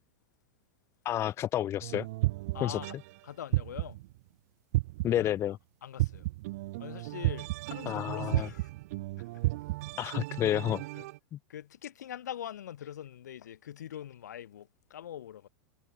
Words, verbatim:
아, 갔다 오셨어요? 아, 콘서트? 갔다 왔냐고요? 네네네. 안 갔어요. 아니, 사실 하는 줄 몰랐어요. 아, 아, 그래요. 그 티켓팅 한다고 하는 건 들었었는데 이제 그 뒤로는 아예 뭐 까먹어 버려가지고.